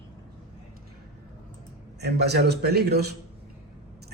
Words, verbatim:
En base a los peligros,